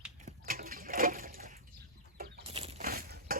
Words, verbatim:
(no speech)